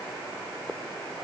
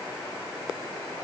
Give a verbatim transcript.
(no speech)